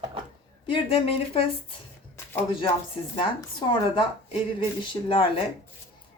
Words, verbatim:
Bir de manifest alacağım sizden. Sonra da eril ve dişillerle